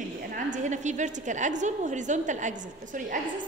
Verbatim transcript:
انا عندي هنا في فيرتيكال اكسون وهوريزونتال اكسون سوري اكسس